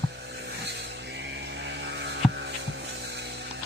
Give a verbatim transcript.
(no speech)